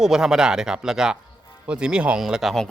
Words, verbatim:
บ่ธรรมดาเด้ครับแล้วก็เพิ่นสิมีห้องแล้วก็ห้อง